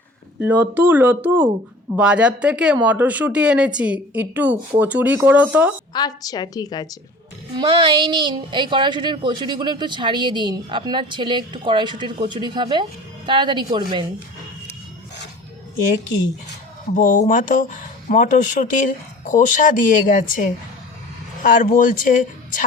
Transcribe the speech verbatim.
লতু লতু, বাজার থেকে মটরশুঁটি এনেছি, একটু কচুরি করো তো। আচ্ছা ঠিক আছে। মা এই নিন, এই কড়াইশুঁটির কচুরিগুলো একটু ছাড়িয়ে দিন, আপনার ছেলে একটু কড়াইশুঁটির কচুরি খাবে, তাড়াতাড়ি করবেন। এ কি, বৌমা তো মটরশুঁটির খোসা দিয়ে গেছে আর বলছে